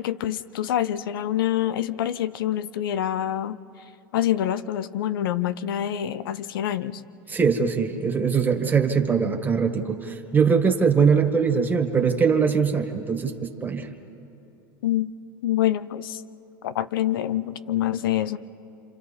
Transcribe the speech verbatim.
Que pues tú sabes, eso era una, eso parecía que uno estuviera haciendo las cosas como en una máquina de hace cien años. Sí, eso sí, eso, eso se, se, se paga cada ratico. Yo creo que esta es buena la actualización, pero es que no la sé usar, entonces pues baila. Mm, Bueno, pues para aprender un poquito más de eso.